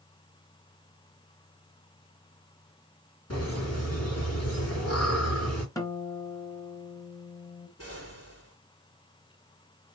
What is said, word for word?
(no speech)